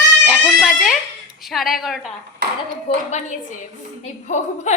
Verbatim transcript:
এখন বাজে সাড়ে এগারোটা। এটা তো ভোগ বানিয়েছে, এই ভোগ